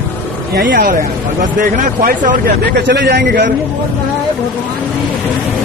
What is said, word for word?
यहीं आ रहे हैं, बस देखना ख्वाहिश है और क्या, देख कर चले जाएंगे घर।